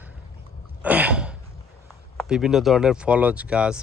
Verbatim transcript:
বিভিন্ন ধরনের ফলজ গাছ